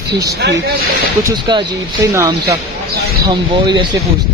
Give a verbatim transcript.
Fish थी, कुछ उसका अजीब सा नाम था। हम वो इधर से पूछते